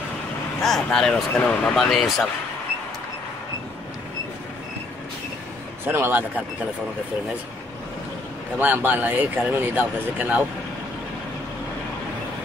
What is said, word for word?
Ah, dale-los că nu, mă bave în sală. Să nu mă vadă car cu telefonul că filmez. Că mai am bani la ei care nu ne dau, că zic că n-au.